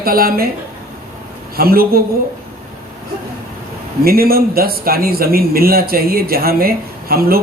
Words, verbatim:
कला में हम लोगों को मिनिमम दस कानी जमीन मिलना चाहिए जहां में हम लोग